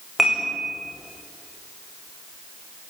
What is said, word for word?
(no speech)